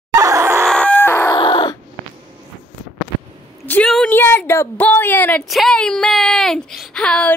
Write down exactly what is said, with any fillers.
Ah! Junior the Boy Entertainment! How